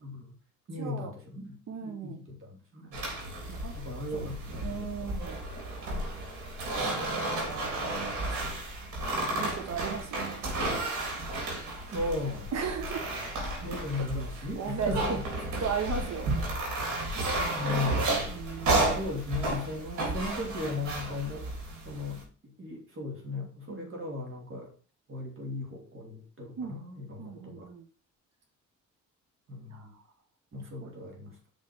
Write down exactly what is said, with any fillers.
逃げたんでしょうね。うん、生きてたんでしょうね。あれよかった。いいことありますね。おお。大丈夫。ありますよ。そうですね。その時はなんかそのいそうですね。それからはなんか割といい方向に行ったのかな、いろんなことが。うん、そういうことがありました。